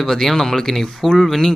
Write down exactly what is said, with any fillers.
பார்த்தீங்கன்னா நம்மளுக்கு இன்றைக்கி ஃபுல் வின்னிங்